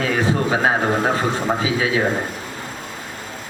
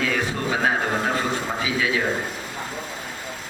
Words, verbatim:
สู้กันหน้าดูนะฝึกสมาธิเยอะๆ